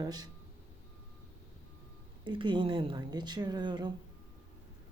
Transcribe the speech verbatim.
İpi iğnemden geçiriyorum.